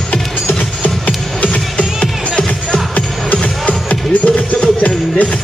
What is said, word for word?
Little children,